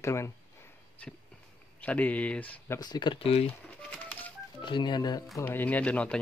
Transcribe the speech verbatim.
teman, sip. Sadis, dapat stiker cuy. Terus ini ada, oh ini ada notanya.